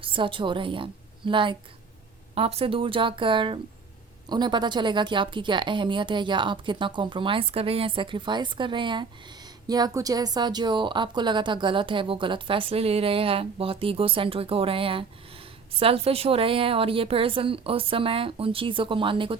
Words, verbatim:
सच हो रही है। लाइक like, आपसे दूर जाकर उन्हें पता चलेगा कि आपकी क्या अहमियत है, या आप कितना कॉम्प्रोमाइज़ कर रहे हैं, सेक्रीफाइस कर रहे हैं, या कुछ ऐसा जो आपको लगा था गलत है वो गलत फैसले ले रहे हैं, बहुत ईगो सेंट्रिक हो रहे हैं, सेल्फिश हो रहे हैं, और ये पर्सन उस समय उन चीज़ों को मानने को